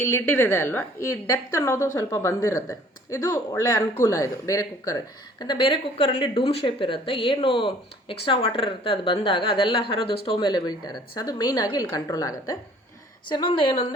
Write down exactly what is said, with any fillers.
ಈ ಲಿಡ್ ಇದೆ ಅಲ್ವಾ, ಈ ಡೆಪ್ತ್ ಅನ್ನೋದು ಸ್ವಲ್ಪ ಬಂದಿರುತ್ತೆ. ಇದು ಒಳ್ಳೆ ಅನುಕೂಲ ಇದು ಬೇರೆ ಕುಕ್ಕರ್. ಯಾಕಂದರೆ ಬೇರೆ ಕುಕ್ಕರಲ್ಲಿ ಡೂಮ್ ಶೇಪ್ ಇರುತ್ತೆ, ಏನು ಎಕ್ಸ್ಟ್ರಾ ವಾಟರ್ ಇರುತ್ತೆ ಅದು ಬಂದಾಗ ಅದೆಲ್ಲ ಹರಿದು ಸ್ಟವ್ ಮೇಲೆ ಬೀಳ್ತಾ ಇರುತ್ತೆ. ಸೊ ಅದು ಮೇಯ್ನಾಗಿ ಇಲ್ಲಿ ಕಂಟ್ರೋಲ್ ಆಗುತ್ತೆ. ಸೊ ಇನ್ನೊಂದು ಏನಂದರೆ